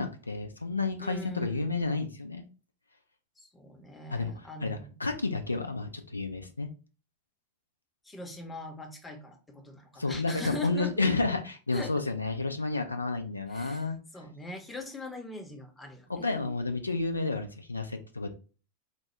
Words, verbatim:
なくて、そんなにう海鮮とか有名ん。じゃないんですよね。そうあ、でも、ね。ああれだ、の、牡蠣だけは、まあ、ちょっと有名ですね。広島が近いからってことなのかな。そう、だから同じでもそうですよね。広島にはかなわないんだよな。そうね。広島のイメージがあるよね。岡山もでも一応有名ではあるんですよ。日生ってとこ